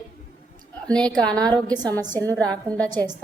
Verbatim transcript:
అనేక అనారోగ్య సమస్యలను రాకుండా చేస్తాయి.